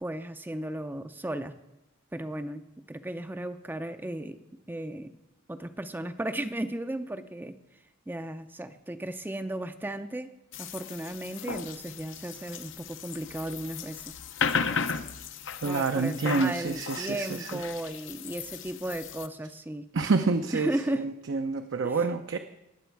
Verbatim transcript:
pues haciéndolo sola. Pero bueno, creo que ya es hora de buscar eh, eh, otras personas para que me ayuden porque ya, o sea, estoy creciendo bastante, afortunadamente, y entonces ya se hace un poco complicado algunas veces. Ah, Claro, por el entiendo, tema sí, del sí, sí, sí, sí. tiempo y, y ese tipo de cosas, sí. Sí, sí, entiendo, pero bueno, ¿qué?